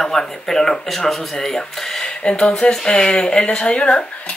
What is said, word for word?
la guarde, pero no, eso no sucede ya. Entonces eh, él desayuna